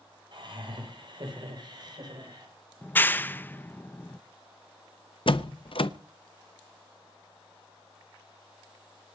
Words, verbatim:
(no speech)